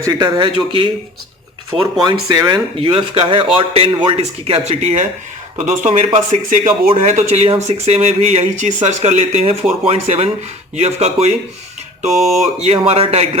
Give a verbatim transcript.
Capacitor है जो कि फोर पॉइंट सेवन यूएफ का है और टेन वोल्ट इसकी कैपेसिटी है। तो दोस्तों मेरे पास सिक्स ए का बोर्ड है, तो चलिए हम सिक्स ए में भी यही चीज सर्च कर लेते हैं, फोर पॉइंट सेवन यूएफ का कोई। तो ये हमारा डायग्राम